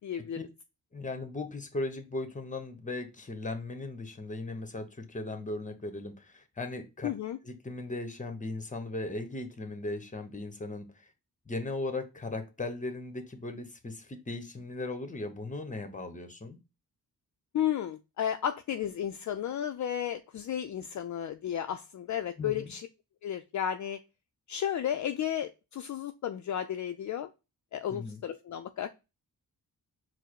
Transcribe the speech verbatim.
Peki, diyebiliriz. yani bu psikolojik boyutundan ve kirlenmenin dışında yine mesela Türkiye'den bir örnek verelim. Yani Hı hı. Karadeniz ikliminde yaşayan bir insan ve Ege ikliminde yaşayan bir insanın genel olarak karakterlerindeki böyle spesifik değişimler olur ya, bunu neye bağlıyorsun? Hımm. Eee, Akdeniz insanı ve kuzey insanı diye aslında evet, Hı böyle bir hı. şey olabilir. Yani, şöyle, Ege susuzlukla mücadele ediyor, eee, Hı olumsuz hı. tarafından bakarak.